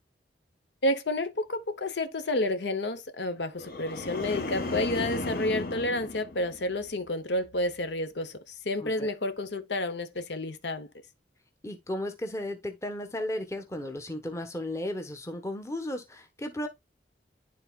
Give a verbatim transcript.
Exponer poco a poco a ciertos alérgenos eh, bajo supervisión médica puede ayudar a desarrollar tolerancia, pero hacerlo sin control puede ser riesgoso. Siempre es Ok. mejor consultar a un especialista antes. ¿Y cómo es que se detectan las alergias cuando los síntomas son leves o son confusos? ¿Qué